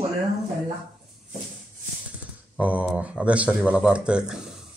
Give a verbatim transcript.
Buona la Nutella. Oh, adesso arriva la parte